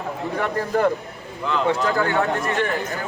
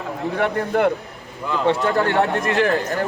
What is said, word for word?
ગુજરાતની અંદર ભ્રષ્ટાચારી રાજનીતિ છે એને